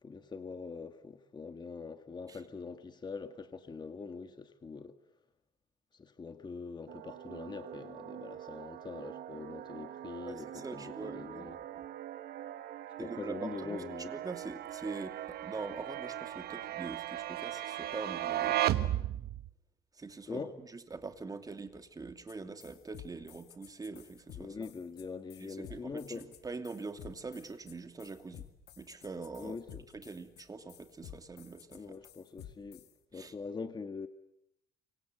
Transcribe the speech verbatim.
Faut bien savoir, euh, faut, faudra bien, faut voir après le taux de remplissage. Après, je pense une love room, oui, ça se loue, euh, ça se loue un peu, un peu partout dans l'année. Après, il y aura des balles à Saint-Valentin, là, je peux augmenter les prix. Ouais, c'est ça, tu vois. Et donc, l'appartement, ce que tu peux faire, c'est. Non, en fait, moi, je pense que le top de ce que tu peux faire, c'est que ce soit pas un. C'est que ce soit ouais. juste appartement quali, parce que tu vois, il y en a, ça va peut-être les, les repousser, le fait que ce soit oui, ça. Ils peuvent dire des G M. Fait, en fait, tu, pas une ambiance comme ça, mais tu vois, tu mets juste un jacuzzi. Mais tu fais un, oui, un très quali. Je pense, en fait, ce serait ça le must à faire. Ouais, je pense aussi. Donc, par exemple, une.